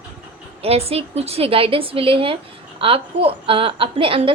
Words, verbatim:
ऐसे कुछ गाइडेंस मिले हैं आपको आ, अपने अंदर